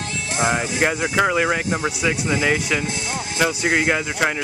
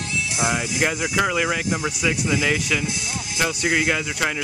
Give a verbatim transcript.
Uh, you guys are currently ranked number six in the nation. No secret, you guys are trying to